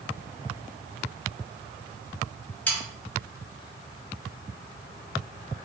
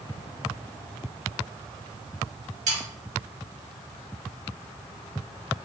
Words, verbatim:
(no speech)